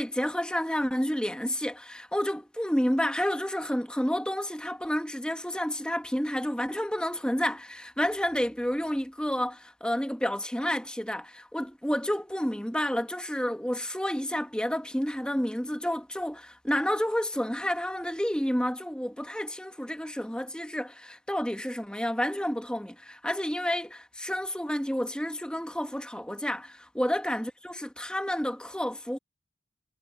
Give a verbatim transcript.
结合上下文去联系，我就不明白。还有就是很很多东西它不能直接说，像其他平台就完全不能存在，完全得比如用一个呃那个表情来替代。我我就不明白了，就是我说一下别的平台的名字，就就难道就会损害他们的利益吗？就我不太清楚这个审核机制到底是什么样，完全不透明。而且因为申诉问题，我其实去跟客服吵过架，我的感觉就是他们的客服。